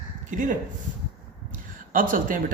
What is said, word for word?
Clear है। अब चलते हैं बेटा